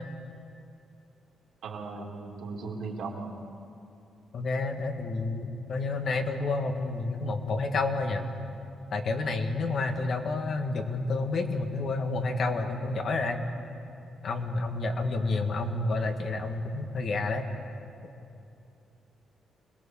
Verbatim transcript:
Ờ, tôi tôi tôi chọn một. Ok, thế thì coi như hôm nay tôi thua một một, một hai câu thôi nha. Tại kiểu cái này nước hoa tôi đâu có dùng nên tôi không biết, nhưng mà cái qua một hai câu rồi tôi cũng giỏi rồi đấy. Ông ông giờ ông dùng nhiều mà ông gọi là chị là ông cũng hơi gà đấy.